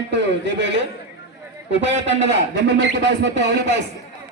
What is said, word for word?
ಜೆಬಿಯಲ್ಲಿ ಉಭಯ ತಂಡದ ಜಮ್ಮಲ್ ಮಲ್ಕಿ ಬಾಯ್ಸ್ ಮತ್ತು ಅವಳಿ ಬಾಯ್ಸ್